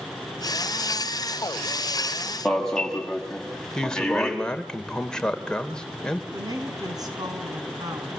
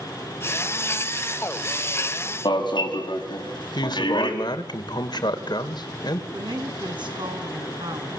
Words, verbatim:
Oh, it's all good right there. Use okay, of automatic ready? And pump shot guns. And